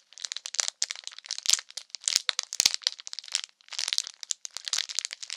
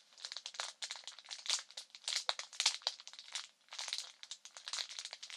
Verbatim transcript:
(no speech)